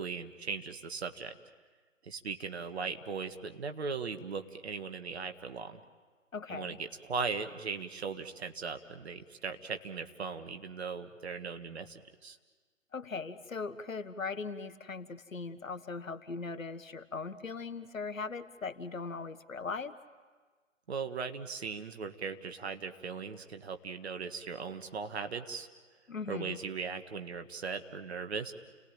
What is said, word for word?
and changes the subject. They speak in a light voice, but never really look anyone in the eye for long. And when Okay. it gets quiet, Jamie's shoulders tense up and they start checking their phone, even though there are no new messages. Okay, so could writing these kinds of scenes also help you notice your own feelings or habits that you don't always realize? Well, writing scenes where characters hide their feelings can help you notice your own small habits or Mm-hmm. ways you react when you're upset or nervous.